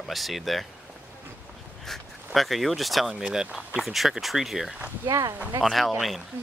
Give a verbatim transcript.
My seed there. Becca, you were just telling me that you can trick or treat here. Yeah. Next on Halloween.